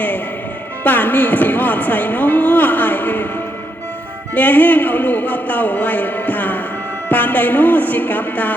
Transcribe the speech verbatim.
ป่านนี้สิฮอดใส่น้ออ้ายเอ้ยแล้วแห้งเอาลูกเอาเต้าไว้ท่าปานใดน้อสิกลับตา